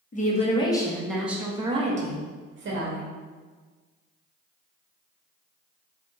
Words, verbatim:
"The obliteration of national variety," said I.